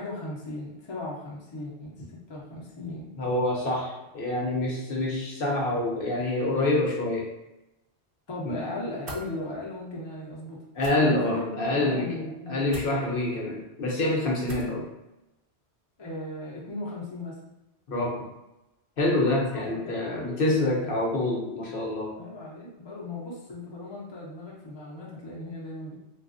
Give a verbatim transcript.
وخمسين سبعة وخمسين ستة وخمسين. هو صح يعني مش مش سبعة و- يعني قريبة شوية. طب اقل اقل لو اقل ممكن يعني اظبط. أقل اه أقل أقل بشوية حلوين كمان بس هي من الخمسينات أوي. آه اتنين وخمسين مثلا. برافو. حلو ده صح. يعني أنت بتسلك على طول ما شاء الله. عيب عليك بقى، ما هو بص انت طالما انت دماغك في المعلومات هتلاقي ان هي دايما